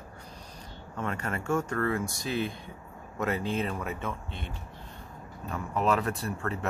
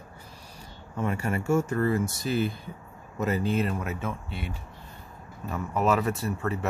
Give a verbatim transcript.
I'm going to kind of go through and see what I need and what I don't need. Um, a lot of it's in pretty bad